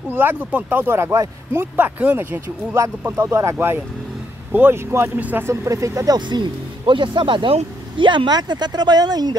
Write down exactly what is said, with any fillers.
O Lago do Pontal do Araguaia, muito bacana, gente, o Lago do Pontal do Araguaia. Hoje, com a administração do prefeito Adelcinho. Hoje é sabadão e a máquina está trabalhando ainda.